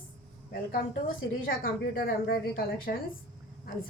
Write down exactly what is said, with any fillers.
welcome to Sirisha computer embroidery collections and